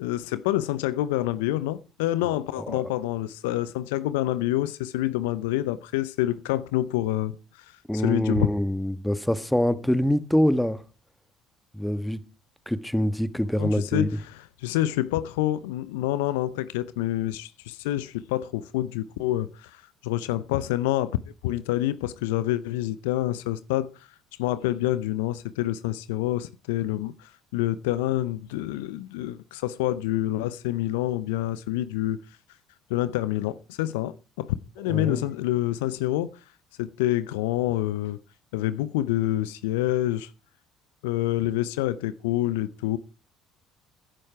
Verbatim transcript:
Euh, c'est pas le Santiago Bernabéu, non? Euh, non, pardon, Euh, pardon. Le Sa- Santiago Bernabéu, c'est celui de Madrid. Après, c'est le Camp Nou pour euh, celui du Maroc. hmm, bah, ça sent un peu le mytho là. Bah, vu que tu me dis que Non, tu sais, Bernabé. tu sais, je suis pas trop. Non, non, non, t'inquiète, mais je- tu sais, je suis pas trop foot. Du coup, euh, je retiens pas ces noms après pour l'Italie parce que j'avais visité un seul stade. Je me rappelle bien du nom. C'était le San Siro. C'était le, le terrain de, de- que ça soit du A C Milan ou bien celui du de l'Inter Milan. C'est ça. Après, j'ai bien aimé le, Ouais. San- le San Siro. C'était grand. Euh, il y avait beaucoup de sièges. Euh, les vestiaires étaient cool et tout.